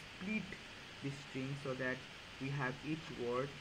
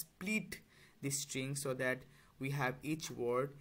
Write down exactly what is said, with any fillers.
split the string so that we have each word